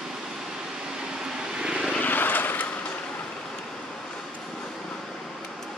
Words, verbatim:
(no speech)